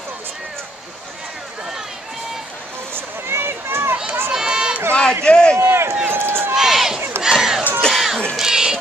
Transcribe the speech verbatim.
Come on, D!